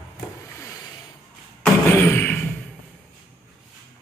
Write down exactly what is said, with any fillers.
(no speech)